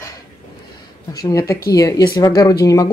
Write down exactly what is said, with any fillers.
Так что у меня такие, если в огороде не могу